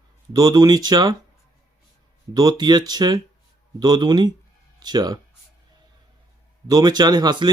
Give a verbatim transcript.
दो दूनी चार, दो तिया छः, दो दूनी चार, दो में चार ने हाथ से